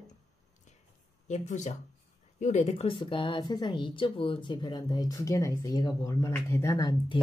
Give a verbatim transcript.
예쁘죠? 이 레드크로스가 세상에 이 좁은 제 베란다에 두 개나 있어. 얘가 뭐 얼마나 대단한 대